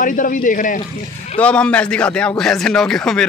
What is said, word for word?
हमारी तरफ ही देख रहे हैं। तो अब हम मैच दिखाते हैं आपको, ऐसे नौ के मेरे